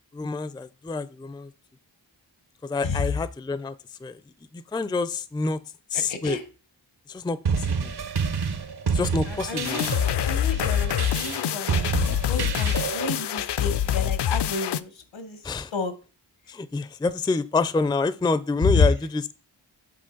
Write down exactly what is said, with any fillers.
Romans as do as the Romans do. Because I, I had to learn how to swear. Y- You can't just not swear. It's just not possible. It's just not I, I possible. read I read um this one when it comes when you do this they're like avenues, all this talk. Yes, you have to say with passion now. If not, they will know you're a G G.